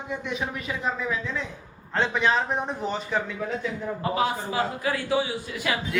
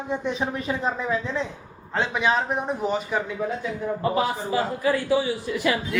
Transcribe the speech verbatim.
condition mission ਕਰਨੇ ਪੈਂਦੇ ਨੇ ਹਲੇ ਪੰਜਾਹ ਰੁਪਏ ਤਾਂ ਉਹਨੇ ਵਾਸ਼ ਕਰਨੀ ਪਹਿਲਾਂ ਚੰਗੀ ਤਰ੍ਹਾਂ ਵਾਸ਼ ਕਰੂਗਾ ਬਸ ਘਰ ਹੀ ਧੋ ਜੋ ਸ਼ੈਂਪੂ